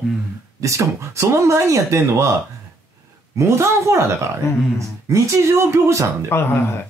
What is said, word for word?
うん、で、しかも、その前にやってんのは、モダンホラーだからね。うん、日常描写なんだよ。はいはいはい。